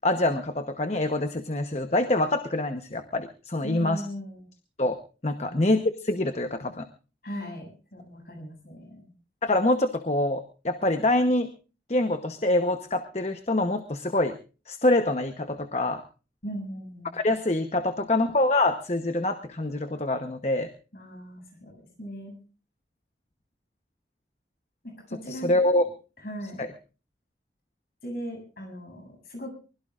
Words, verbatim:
アジアの方とかに英語で説明すると大体分かってくれないんですよ、やっぱり。そのう言い回しん。と、なんかネイティブすぎるというか、多分。はい、そう、わかりますね。だからもうちょっとこう、やっぱり第二言語として英語を使ってる人のもっとすごいストレートな言い方とか、うん分かりやすい言い方とかの方が通じるなって感じることがあるので、ああ、そうですね。なんかちょっとそこちら、れをしたはい。い。それで、あの、すごく